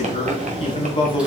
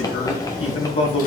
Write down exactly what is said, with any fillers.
Even above those